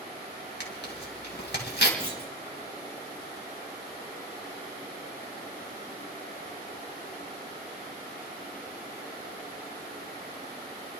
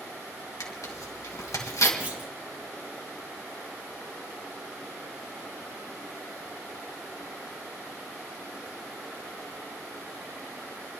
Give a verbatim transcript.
(no speech)